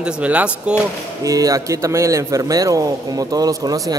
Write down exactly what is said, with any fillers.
Velasco, y aquí también el enfermero, como todos los conocen.